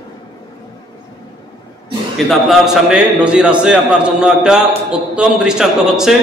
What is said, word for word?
কিন্তু আপনার সামনে নজির আছে, আপনার জন্য একটা উত্তম দৃষ্টান্ত হচ্ছে